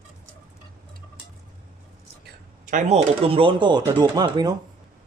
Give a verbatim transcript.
ใช้หม้ออบลมร้อนก็สะดวกมากพี่น้อง